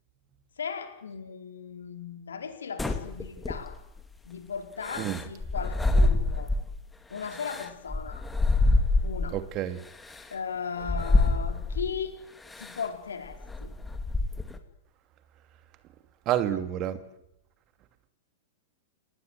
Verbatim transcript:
Se mh, avessi la possibilità di portare Mm. in qualche futuro una sola persona, una, Ok. eh, chi porteresti? Allora,